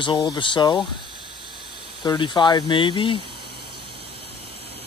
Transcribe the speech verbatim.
Old or so, thirty-five maybe.